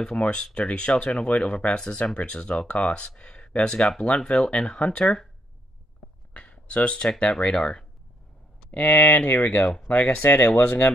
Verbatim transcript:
for more sturdy shelter and avoid overpasses and bridges at all costs. We also got Bluntville and Hunter. So let's check that radar. And here we go. Like I said, it wasn't going to